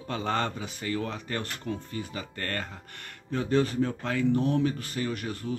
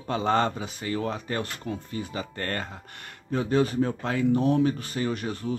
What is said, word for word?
palavra, Senhor, até os confins da terra. Meu Deus e meu Pai, em nome do Senhor Jesus,